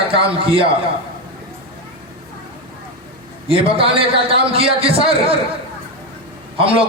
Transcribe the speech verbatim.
काम किया, ये बताने का काम किया कि सर हम लोग